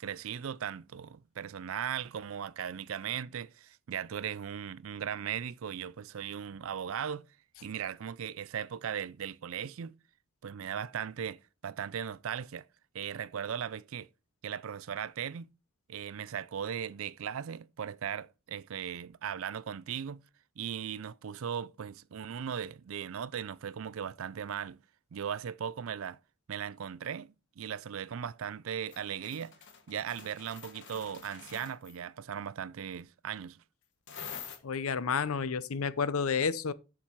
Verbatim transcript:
crecido tanto personal como académicamente. Ya tú eres un, un gran médico y yo pues soy un abogado. Y mirar como que esa época del, del colegio pues me da bastante, bastante nostalgia. Eh, recuerdo la vez que, que la profesora Teddy eh, me sacó de, de clase por estar eh, que- hablando contigo y nos puso pues un uno de, de nota y nos fue como que bastante mal. Yo hace poco me la, me la encontré y la saludé con bastante alegría. Ya al verla un poquito anciana, pues ya pasaron bastantes años. Oiga, hermano, yo sí me acuerdo de eso.